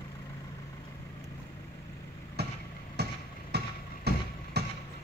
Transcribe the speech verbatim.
(no speech)